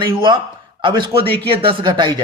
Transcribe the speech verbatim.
नहीं हुआ। अब इसको देखिए दस घटाई जाए